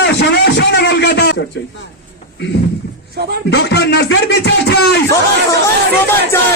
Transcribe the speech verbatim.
সমস্যা কলকাতা ডক্টর নাসির বিচার চাই।